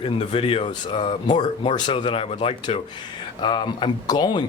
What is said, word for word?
in the videos, uh, more more so than I would like to. Um, I'm going